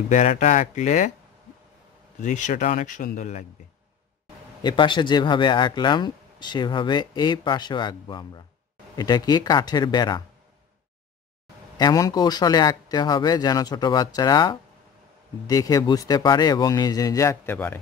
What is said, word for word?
বেড়াটা আঁকলে দৃশ্যটা অনেক সুন্দর লাগবে। এই পাশে যেভাবে আঁকলাম সেভাবে এই পাশেও আঁকবো আমরা। এটা কি কাঠের বেড়া। এমন কৌশলে আঁকতে হবে যেন ছোট বাচ্চারা দেখে বুঝতে পারে এবং নিজে নিজে আঁকতে পারে।